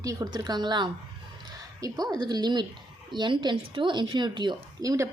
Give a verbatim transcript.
t கொடுத்துருக்காங்களா. இப்போது இதுக்கு limit n tends to இன்ஃபினிட்டியோ limit